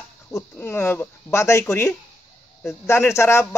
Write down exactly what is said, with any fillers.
বাদাই করি, ধানের চারা